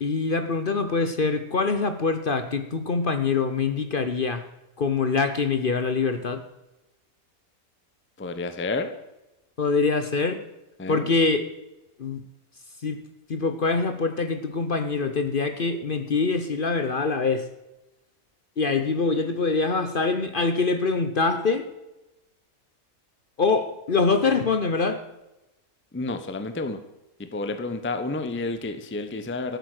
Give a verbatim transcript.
Y la pregunta no puede ser, ¿cuál es la puerta que tu compañero me indicaría como la que me lleva a la libertad? Podría ser. Podría ser, ¿Eh? porque mm, si, tipo, ¿cuál es la puerta que tu compañero tendría que mentir y decir la verdad a la vez? Y ahí, tipo, ya te podrías basar en al que le preguntaste, o los dos te responden, ¿verdad? No, solamente uno. Tipo, le pregunta a uno y el que, si el que dice la verdad